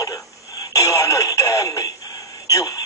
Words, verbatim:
Do you understand me? You